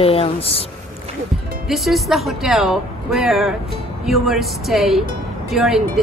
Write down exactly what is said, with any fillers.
This is the hotel where you will stay during this